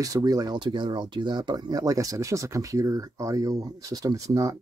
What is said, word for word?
the relay altogether, I'll do that. But like I said, it's just a computer audio system. It's not